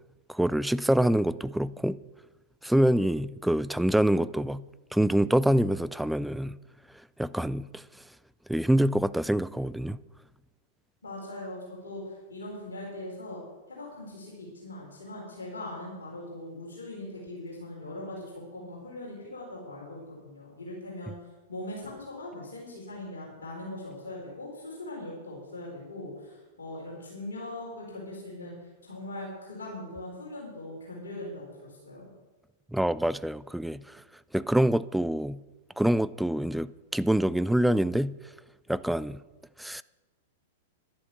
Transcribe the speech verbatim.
그거를 식사를 하는 것도 그렇고 수면이 그 잠자는 것도 막 둥둥 떠다니면서 자면은 약간 되게 힘들 것 같다 생각하거든요. 맞아요. 저도 이런 분야에 대해서 해박한 지식이 있지는 않지만 제가 아는 바로도 우주인이 되기 위해서는 여러 가지 조건과 훈련이 필요하다고 알고 있거든요. 이를테면 몸의 상처가 몇 센치 이상이 나, 나는 것이 없어야 되고 수술한 이력도 없어야 되고 어, 이런 중력을 견딜 수 있는 정말 극악무도한 훈련도 견뎌야 된다고 들었어요. 아, 맞아요. 그게 근데 그런 것도 그런 것도 이제 기본적인 훈련인데 약간